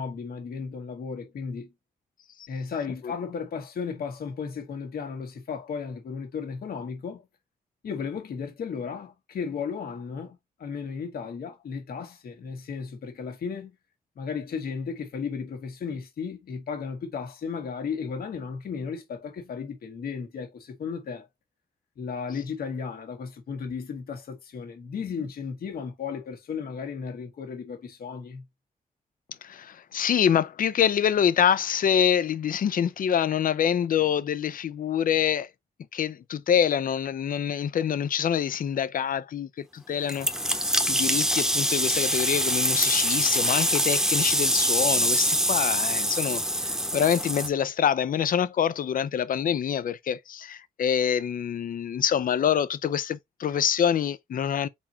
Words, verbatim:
hobby, ma diventa un lavoro e quindi, ehm, sai, il Mh-mh. farlo per passione passa un po' in secondo piano, lo si fa poi anche per un ritorno economico. Io volevo chiederti allora che ruolo hanno, almeno in Italia, le tasse, nel senso perché alla fine magari c'è gente che fa i liberi professionisti e pagano più tasse magari e guadagnano anche meno rispetto a che fare i dipendenti. Ecco, secondo te la legge italiana, da questo punto di vista di tassazione, disincentiva un po' le persone magari nel rincorrere i propri sogni? Sì, ma più che a livello di tasse li disincentiva non avendo delle figure che tutelano, n non intendo non ci sono dei sindacati che tutelano i diritti appunto di queste categorie come i musicisti, ma anche i tecnici del suono. Questi qua, eh, sono veramente in mezzo alla strada e me ne sono accorto durante la pandemia perché, ehm, insomma loro tutte queste professioni non han